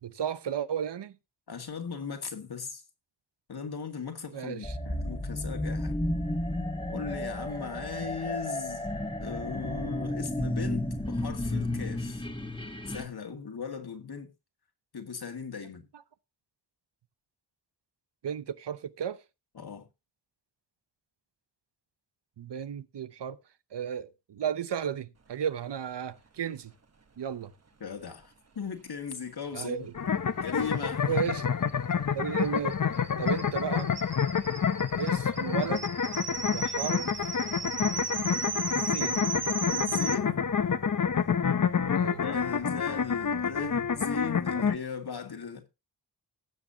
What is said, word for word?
بتصعب في الاول يعني. عشان اضمن المكسب بس. مادام ضمنت المكسب خلاص. ماشي. ممكن اسألك اي حاجة. قول لي يا عم، عايز آه اسم بنت بحرف الكاف. سهلة أوي، الولد والبنت بيبقوا سهلين دايما. بنت بحرف الكاف. اه. بنت بحرف آه لا دي سهلة، دي هجيبها انا، كنزي. يلا. جدع. كنزي، كوثر، ايوه. كريمة. ماشي. كريم. طب انت بقى، اسم ولد بحرف الزين. زين. مم. زين زين زين. هي بعد ال